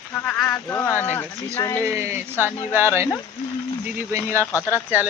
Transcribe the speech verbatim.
आज शनिबार होइन दिदी बहिनीलाई खतरा च्यालेन्ज